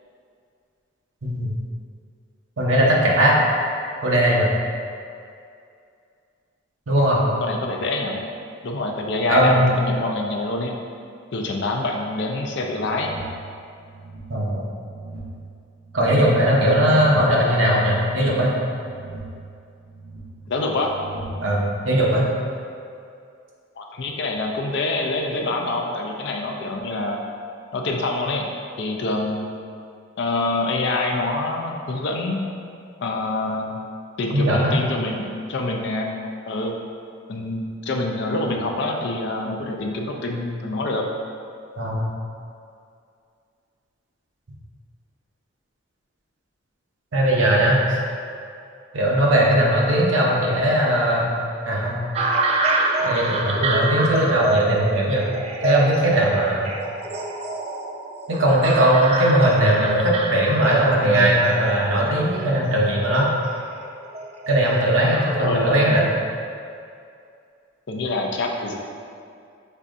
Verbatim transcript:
Còn đấy là tất cả. Cô đây đây mà, đúng không? Con này có vẻ dễ nhỉ. Đúng rồi, tại vì a i đang cập nhật qua ngành nghề luôn ấy, từ chẩn đoán bệnh đến xe tự lái. Ờ. Còn giáo dục thì nó kiểu nó hỗ trợ như nào nhỉ, giáo dục ấy? Giáo dục á? Ờ, giáo dục ấy. Tôi nghĩ cái này là cũng dễ dễ dễ đoán thôi, tại vì cái này nó kiểu như là nó tiên phong luôn đấy. Thì thường ờ, a i nó hướng dẫn ờ, tìm kiếm thông tin cho mình cho mình nè. Ừ. Mình, cho mình ờ, lúc mà mình học đó thì ờ, mình có thể tìm kiếm thông tin từ nó được. Ờ. Thế bây giờ nhá, kiểu nói về cái nào nổi tiếng trong trẻ ờ, à không, bây giờ thì mình nổi tiếng xíu cho gia đình kiểu như thế, không biết cái nào mà cái con cái con cái mô hình nào mà được phát triển bởi con mình a i mà, mà nổi tiếng với cái trò chuyện đó, cái này ông tự đoán, tôi không tự đoán được. Hình như là chat